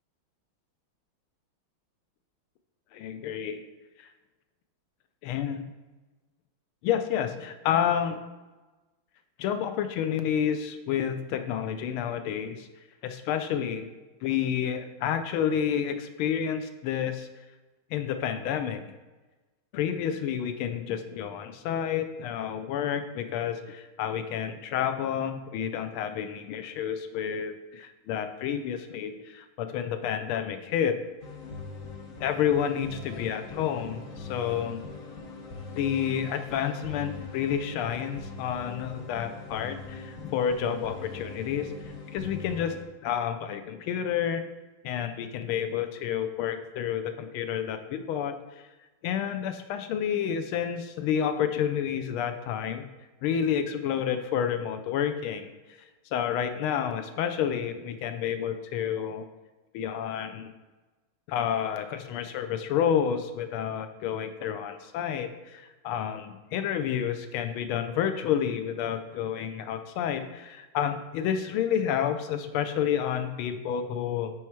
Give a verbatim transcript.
I agree. And yes, yes. Um, job opportunities with technology nowadays, especially, we actually experienced this in the pandemic. Previously, we can just go on site, uh, work because uh, we can travel. We don't have any issues with that previously. But when the pandemic hit, everyone needs to be at home. So the advancement really shines on that part for job opportunities because we can just uh, buy a computer and we can be able to work through the computer that we bought. And especially since the opportunities that time really exploded for remote working. So right now, especially, we can be able to be on uh, customer service roles without going through on site. Um, interviews can be done virtually without going outside. Um, this really helps, especially on people who